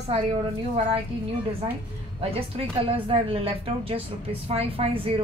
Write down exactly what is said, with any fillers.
saree or a new variety, new design. Uh, just three colors that are left out, just rupees five five zero.